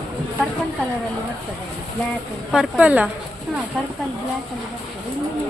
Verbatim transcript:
Purple colour ಅಲ್ಲಿ ಬರ್ತದೆ, black purple. ಹಾ, ಪರ್ಪಲ್ ಬ್ಲ್ಯಾಕ್ ಅಲ್ಲಿ ಬರ್ತದೆ.